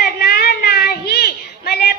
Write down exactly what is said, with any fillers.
करणार नाही. मला